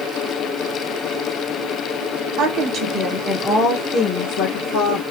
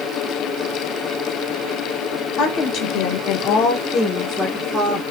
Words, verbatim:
Hearken to him in all things like a father,